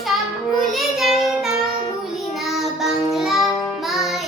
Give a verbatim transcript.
সব ভুলে যাই তা ভুলি না বাংলা